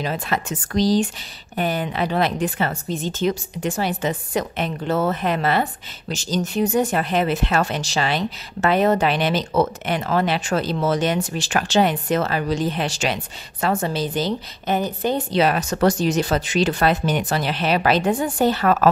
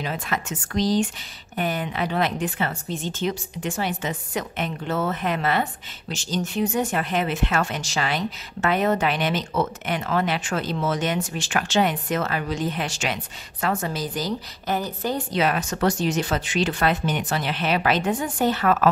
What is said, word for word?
You know, it's hard to squeeze, and I don't like this kind of squeezy tubes. This one is the Silk and Glow Hair Mask, which infuses your hair with health and shine. Biodynamic oat and all-natural emollients restructure and seal unruly hair strands. Sounds amazing. And it says you are supposed to use it for three to five minutes on your hair, but it doesn't say how often